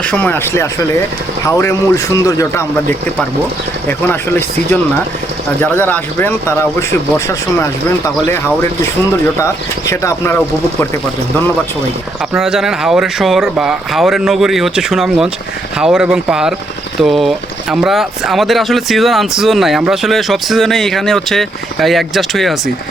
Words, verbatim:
সময় আসলে আসলে হাওরের মূল সৌন্দর্যটা আমরা দেখতে পারবো। এখন আসলে সিজন না, যারা যারা আসবেন তারা অবশ্যই বর্ষার সময় আসবেন, তাহলে হাওরের যে সৌন্দর্যটা সেটা আপনারা উপভোগ করতে পারবেন। ধন্যবাদ সবাইকে। আপনারা জানেন হাওরের শহর বা হাওরের নগরী হচ্ছে সুনামগঞ্জ, হাওর এবং পাহাড়। তো আমরা আমাদের আসলে সিজন আনসিজন নাই, আমরা আসলে সব সিজনেই এখানে হচ্ছে অ্যাডজাস্ট হয়ে আছি।